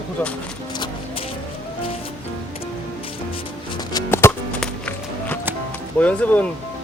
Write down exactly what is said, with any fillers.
보자. 뭐 연습은